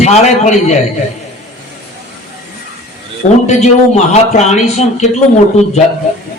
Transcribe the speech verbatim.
થાળે પડી જાય. ઊંટ જેવું મહાપ્રાણી છે, કેટલું મોટું